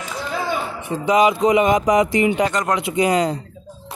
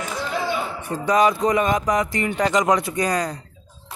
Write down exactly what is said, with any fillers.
सिद्धार्थ को लगातार तीन टैकल पड़ चुके हैं।